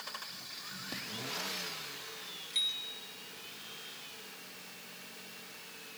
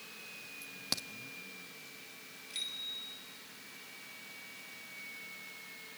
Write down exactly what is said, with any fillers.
(no speech)